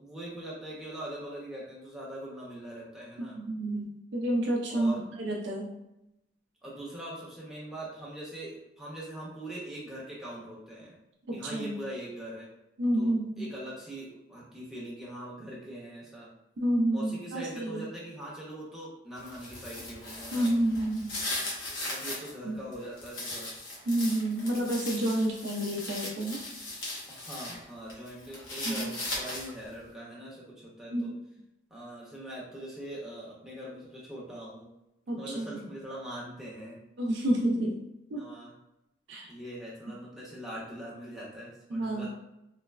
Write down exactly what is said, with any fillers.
वो एक हो जाता है कि मतलब अलग अलग ही रहते हैं तो ज्यादा घुलना मिलना रहता है है ना। हम्म, क्योंकि इंट्रोडक्शन और होता ही रहता है। और दूसरा सबसे मेन बात, हम जैसे हम जैसे हम पूरे एक घर के काउंट होते हैं कि हाँ अच्छा। ये पूरा एक घर है। हम्म तो हम्म एक अलग सी आती फीलिंग कि हाँ घर के हैं ऐसा। हम्म हम्म, मौसी की हाँ साइड पे तो सही हो है। जाता है कि हाँ चलो वो तो नाना नानी की साइड के हुए हैं हम्म ना। हम्म हम्म बट ये तो घर का हो जाता है पूरा। हम्म, हम्म, मतलब ऐसे जॉइंट फैमिली टाइप है। हाँ हाँ, जॉइंटली तो कई हम्म सारी है लड़का है ना, ऐसा कुछ होता है तो। हम्म, आ, जैसे मैं तो जैसे अ, अपने घर में सबसे छोटा हूँ। तो मतलब अच्छा। सब मुझे थोड़ा मानते हैं। हाँ, ये है थोड़ा मतलब ऐसे लाड दुलार मिल जाता है थोड़ा हाँ, थोड़ा।